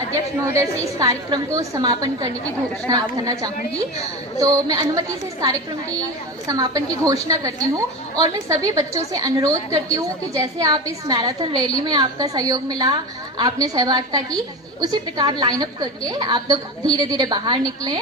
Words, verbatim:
अध्यक्ष महोदय से इस कार्यक्रम को समापन करने की घोषणा करना चाहूँगी। तो मैं अनुमति से इस कार्यक्रम की समापन की घोषणा करती हूँ और मैं सभी बच्चों से अनुरोध करती हूँ कि जैसे आप इस मैराथन रैली में आपका सहयोग मिला, आपने सहभागिता की, उसी प्रकार लाइनअप करके आप लोग धीरे धीरे बाहर निकलें।